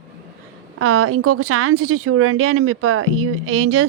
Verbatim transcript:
ఆహ్, ఇంకొక ఛాన్స్ ఇచ్చి చూడండి అని మీ ప ఈ ఏంజెల్స్